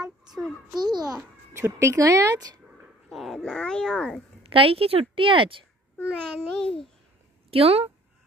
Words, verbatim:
छुट्टी है। छुट्टी क्यों है आज? है ना यार। कई की छुट्टी आज? मैंने। क्यों?